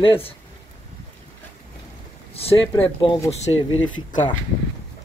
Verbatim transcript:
Beleza? Sempre é bom você verificar